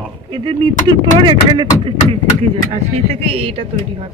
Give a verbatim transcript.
এদের মৃত্যুর পর এখানে থেকে যায় আর সেই থেকে এইটা তৈরি হয়।